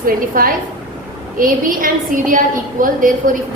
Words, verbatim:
twenty-five. A B and C D are equal. Therefore, if